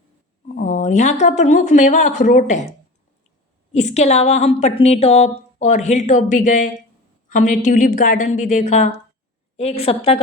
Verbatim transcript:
और यहाँ का प्रमुख मेवा अखरोट है। इसके अलावा हम पटनी टॉप और हिल टॉप भी गए, हमने ट्यूलिप गार्डन भी देखा। एक सप्ताह का